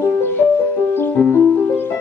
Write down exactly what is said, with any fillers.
(no speech)